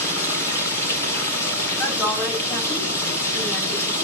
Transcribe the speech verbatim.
That's all right, Kathy.